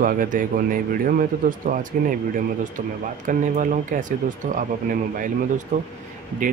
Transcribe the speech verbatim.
स्वागत है एक और नई वीडियो में। तो दोस्तों आज की नई वीडियो में दोस्तों मैं बात करने वाला हूँ कैसे दोस्तों आप अपने मोबाइल में दोस्तों